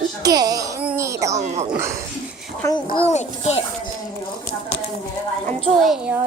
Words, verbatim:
게입니다. 방금 이게 안 좋아해요.